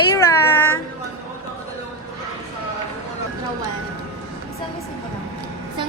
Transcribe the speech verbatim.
Ira! Rowan. Isang isang ko lang.